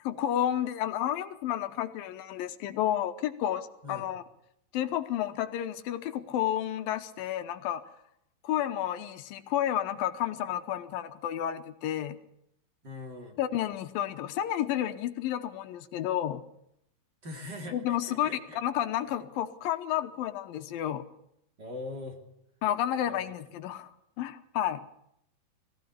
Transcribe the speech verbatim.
高音で、あの、青山島の歌手なんですけど、結構、あはい。の、J-ジェイポップ も歌ってるんですけど、結構高音出して、なんか、声もいいし、声はなんか神様の声みたいなことを言われてて、うん。千年に一人とか、千年に一人は言い過ぎだと思うんですけど、でもすごい、なんか、なんかこう、深みのある声なんですよ。おー。まあ、わかんなければいいんですけど。はい。